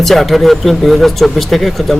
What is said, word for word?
আঠারোই এপ্রিল দুই হাজার চব্বিশ থেকে